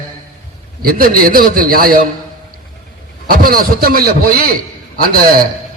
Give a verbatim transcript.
எந்த எந்த விதத்தில் நியாயம்? அப்ப நான் சுத்தமில்ல போய் அந்த